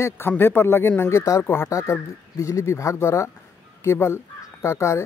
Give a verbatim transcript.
खंभे पर लगे नंगे तार को हटाकर बिजली विभाग द्वारा केबल का कार्य